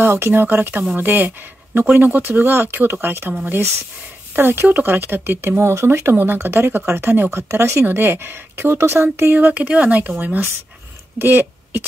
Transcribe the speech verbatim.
沖縄から来たもので、残りのご粒が京都から来たものです。ただ京都から来たって言っても、その人もなんか誰かから種を買ったらしいので、京都産っていうわけではないと思います。で、一